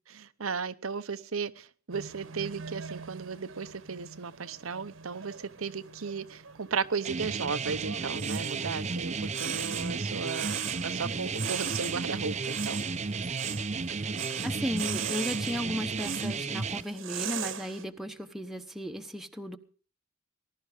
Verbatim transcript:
Ah, então você você teve que, assim, quando vo depois você fez esse mapa astral, então você teve que comprar coisinhas novas então, né, mudar, assim, um pouquinho a sua a sua co o cor do seu guarda-roupa então. Assim, eu já tinha algumas peças na cor vermelha, mas aí depois que eu fiz esse esse estudo